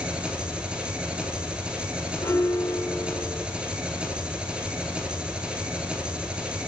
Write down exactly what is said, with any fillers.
(no speech)